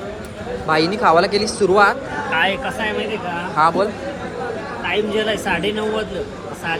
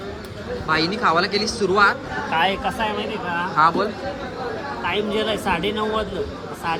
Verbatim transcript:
भाईनी खावायला केली सुरुवात. काय कसं आहे माहिती का? हा बोल. टाइम गेलाय साडे नऊ वाजलं.